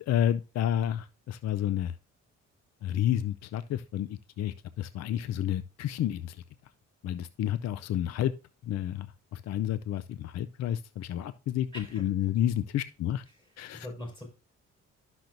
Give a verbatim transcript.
Äh, da das war so 'ne Riesenplatte von IKEA. Ich glaube, das war eigentlich für so 'ne Kücheninsel gedacht, weil das Ding hatte auch so 'n halb 'ne auf der einen Seite war's eben Halbkreis, das habe ich aber abgesägt und eben 'n Riesentisch gemacht. Das hat noch